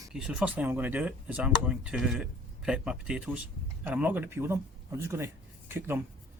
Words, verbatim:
Okay, so the first thing I'm going to do is I'm going to prep my potatoes, and I'm not going to peel them, I'm just going to cook them